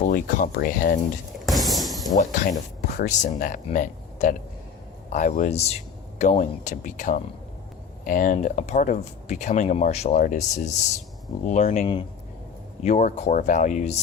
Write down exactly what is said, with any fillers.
fully comprehend what kind of person that meant that I was going to become. And a part of becoming a martial artist is learning your core values